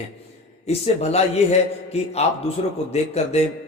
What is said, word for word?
इससे भला ये है कि आप दूसरों को देख कर दें,